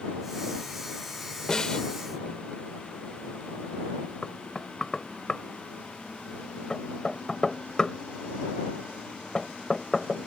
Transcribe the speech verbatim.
(no speech)